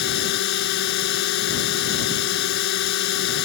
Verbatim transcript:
(no speech)